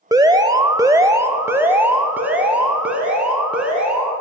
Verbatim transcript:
(no speech)